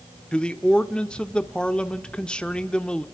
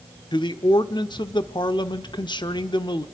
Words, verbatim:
to the ordinance of the Parliament concerning the